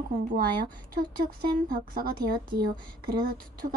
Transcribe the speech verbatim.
공부하여 척척 쌤 박사가 되었지요. 그래서 투투가